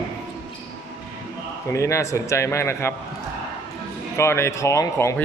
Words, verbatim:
ตรงนี้น่าสนใจมากนะครับก็ในท้องของ